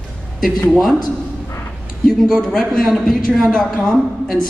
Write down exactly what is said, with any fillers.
If you want, you can go directly onto patreon dot com and